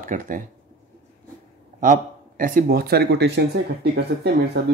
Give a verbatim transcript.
करते हैं। आप ऐसी बहुत सारी कोटेशन से इकट्ठी कर सकते हैं, मेरे साथ